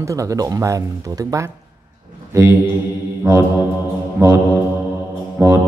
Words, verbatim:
tức là cái độ mềm của tiếng bass. Thì một một một